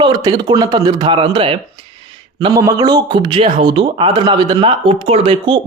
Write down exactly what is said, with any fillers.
ಅವರು ತೆಗೆದುಕೊಂಡಂಥ ನಿರ್ಧಾರ ಅಂದರೆ ನಮ್ಮ ಮಗಳು ಕುಬ್ಜೆ ಹೌದು, ಆದರೆ ನಾವು ಇದನ್ನು ಒಪ್ಕೊಳ್ಬೇಕು,